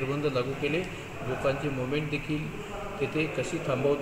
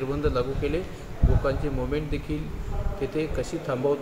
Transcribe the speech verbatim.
निर्बंध लागू केले, लोकांची मुवमेंट देखील तेथे कशी थांबवता